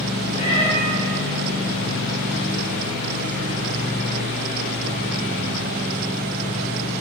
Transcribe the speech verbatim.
(no speech)